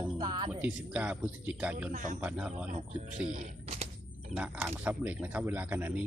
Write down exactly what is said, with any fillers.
วันที่สิบเก้าพฤศจิกายนสองพันห้าร้อยหกสิบสี่ณอ่างซับเหล็กนะครับเวลาขณะนี้